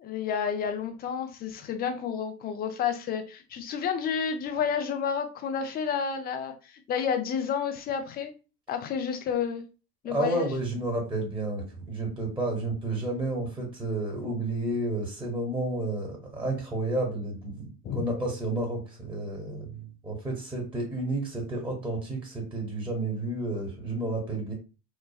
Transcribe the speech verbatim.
Heu, il y a il y a longtemps, ce serait bien qu'on re qu'on refasse, heu tu te souviens du du voyage au Maroc qu'on a fait là là là, il y a dix ans aussi après? Après juste le le Ah ouais, ouais, voyage? je me rappelle bien. Je ne peux pas, je ne peux jamais en fait euh, oublier euh, ces moments euh, incroyables qu'on a passés au Maroc. Euh, en fait, c'était unique, c'était authentique, c'était du jamais vu. Euh, je me rappelle bien.